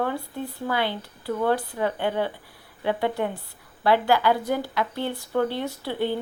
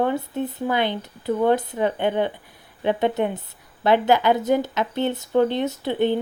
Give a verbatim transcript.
turns this mind towards re- re- repentance, but the urgent appeals produced to in